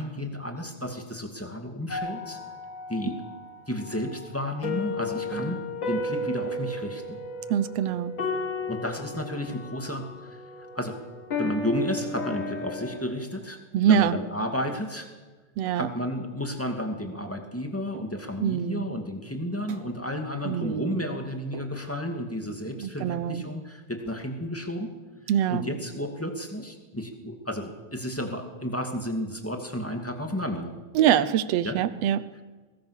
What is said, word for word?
dahingehend alles, dass sich das soziale Umfeld, die, die Selbstwahrnehmung, also ich kann den Blick wieder auf mich richten. Ganz genau. Und das ist natürlich ein großer, also wenn man jung ist, hat man den Blick auf sich gerichtet. Wenn ja. man dann arbeitet, ja. hat man, muss man dann dem Arbeitgeber und der Familie mhm. und den Kindern und allen anderen drumherum mehr oder weniger gefallen und diese Selbstverwirklichung genau. wird nach hinten geschoben. Ja. Und jetzt urplötzlich, nicht, also es ist ja im wahrsten Sinne des Wortes von einem Tag auf den anderen. Ja, verstehe ich, ja. ja. ja.